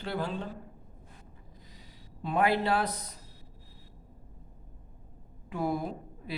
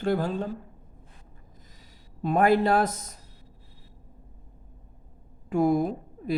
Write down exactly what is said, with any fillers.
সূত্রই ভাঙলাম, minus two